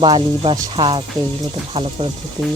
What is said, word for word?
বালি বা শাক এগুলোতে ভালো করে ধুতে